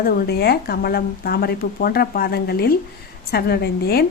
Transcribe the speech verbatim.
உடைய கமலம் தாமரைப்பு போன்ற பாதங்களில் சரணடைந்தேன்.